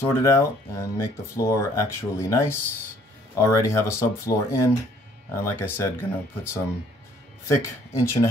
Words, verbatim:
sort it out and make the floor actually nice. Already have a subfloor in, and like I said, gonna put some thick inch and a